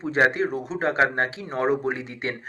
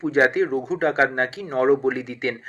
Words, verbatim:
পূজাতে রঘু ডাকাত নাকি নরবলি দিতেন।